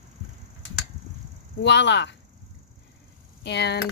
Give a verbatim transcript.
Voila. And